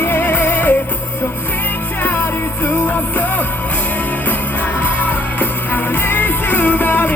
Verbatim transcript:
정신 차릴 수 없어. 아닐 수만